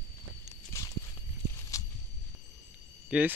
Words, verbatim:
Guys,